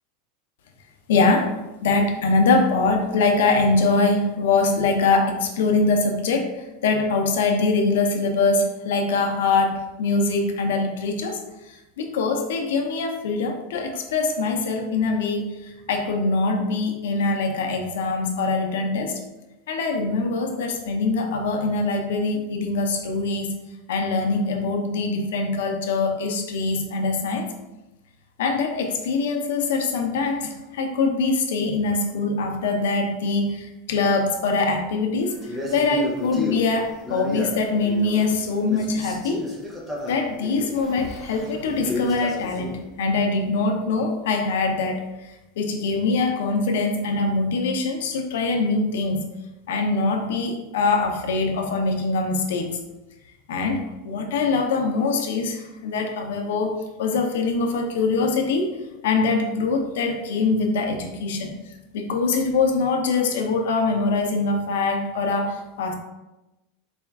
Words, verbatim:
Yeah, that another part like I enjoy was like uh, exploring the subject that outside the regular syllabus like uh, art, music and uh, literatures because they give me a freedom to express myself in a way I could not be in a like a exams or a written test. And I remember that spending an hour in a library reading a stories and learning about the different culture, histories and a science and that experiences that sometimes I could be stay in a school after that the clubs or activities where I could be a hobbies that made me a so much happy that these moments helped me to discover a talent and I did not know I had that which gave me a confidence and a motivation to try a new things and not be uh, afraid of uh, making a mistakes and what I love the most is that Avevo was a feeling of a curiosity and that growth that came with the education. Because it was not just about uh, memorizing a fact or a